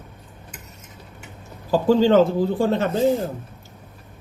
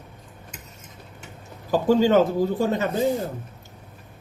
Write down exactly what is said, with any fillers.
ขอบคุณพี่น้องทุกคนนะครับเด้อ